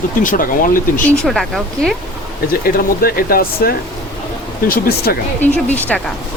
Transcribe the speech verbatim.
তো তিনশো টাকা, অনলি তিনশো তিনশো টাকা। ওকে, এই যে এটার মধ্যে এটা আছে তিনশো বিশ টাকা। তিনশো বিশ টাকা।